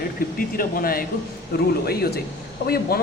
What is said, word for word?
फिफ्टीतिर बनाएको रुल हो है यो चाहिँ। अब यो